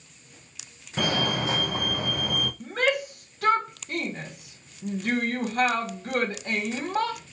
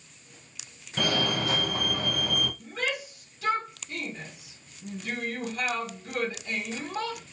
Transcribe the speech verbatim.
Mister Penis, do you have good aim?